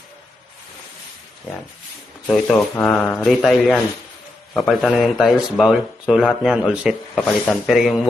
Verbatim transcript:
Yan. So ito, uh, retail yan. Papalitan na yung tiles, bowl. So lahat niyan all set papalitan. Pero yung